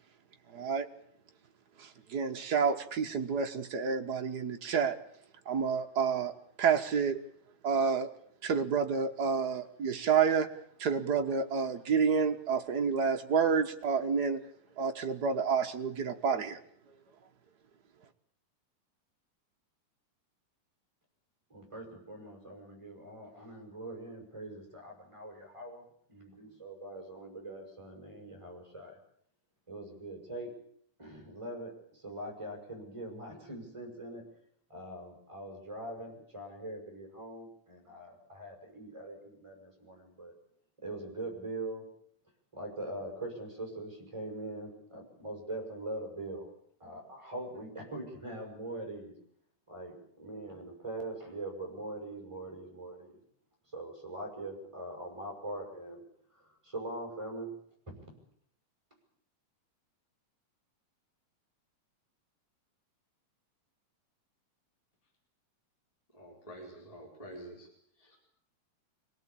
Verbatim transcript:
All right. Again, shouts, peace and blessings to everybody in the chat. I'm going to uh, pass it uh, to the brother uh, Yeshaya, to the brother uh, Gideon uh, for any last words, uh, and then uh, to the brother Ash, and we'll get up out of here. Well, first and foremost, I want to give all honor and glory and praises to Abanawa Yahweh. He do so by his only begotten son, named Yahweh Shai. It was a good take. Love it. So like I couldn't give my two cents in it. Um, I was driving, trying to hear it to get home, and I, I had to eat. I didn't eat nothing this morning, but it was a good bill. Like the uh, Christian sister, she came in. I most definitely love the bill. Uh, I hope we, we can have more of these. Like, man, in the past, yeah, but more of these, more of these, more of these. So, Shalakia uh, on my part, and Shalom, family. All praises, all praises.